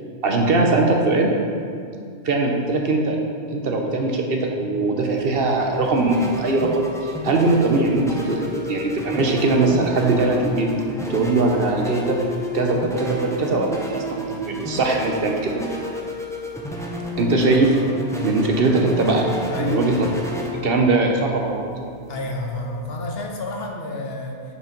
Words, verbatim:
عشان كده انا سالتك سؤال فعلا، قلت لك انت انت لو بتعمل شقتك ودافع فيها رقم، اي رقم، هل من الطبيعي ان انت يعني تبقى ماشي كده مثلا حد جالك البيت تقول له انا جاي ده كذا وكذا وكذا، ولا اصلا الصح ان انت تعمل كده؟ انت شايف من فكرتك انت بقى، من وجهه نظرك الكلام ده صح ولا غلط؟ ايوه فاهم. فانا شايف صراحه ان